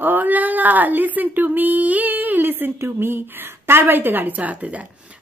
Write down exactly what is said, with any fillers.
ও লা লা listen to me listen to me, তার বাড়িতে গাড়ি চালাতে যায়।